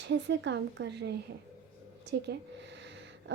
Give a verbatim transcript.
अच्छे से काम कर रहे हैं, ठीक है।